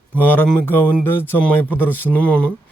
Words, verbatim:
പാറമേക്കാവിൻ്റെ ചമ്മായി പ്രദർശനമാണ്.